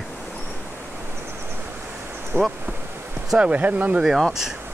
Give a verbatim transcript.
Whoop. So we're heading under the arch.